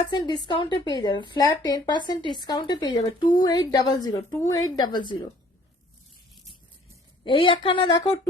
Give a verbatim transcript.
Percent ডিসকাউন্টে পেয়ে যাবে, ফ্ল্যাট টেন পার্সেন্ট ডিসকাউন্টে পেয়ে যাবে two eight double zero two eight double zero. এই একখানা দেখো